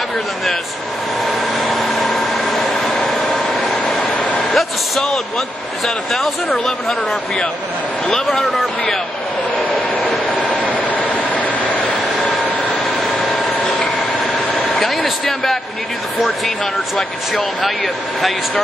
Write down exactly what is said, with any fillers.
heavier than this. That's a solid one. Is that a thousand or eleven hundred R P M? eleven hundred R P M. Now I'm going to stand back when you do the fourteen hundred so I can show them how you how you start.